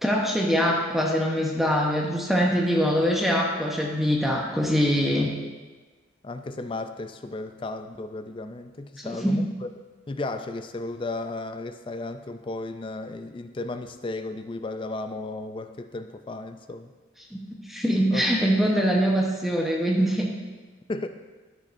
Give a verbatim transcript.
Tracce di acqua, se non mi sbaglio. Giustamente dicono dove c'è acqua c'è vita, così. Anche se Marte è super caldo praticamente, chissà, comunque mi piace che sia voluta restare anche un po' in, in tema mistero di cui parlavamo qualche tempo fa, insomma. Sì, Ok. è il mondo è la mia passione, quindi.